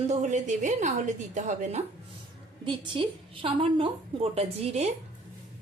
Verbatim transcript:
পছন্দ হলে দেবে, না হলে দিতে হবে না। দিচ্ছি সামান্য গোটা জিরে,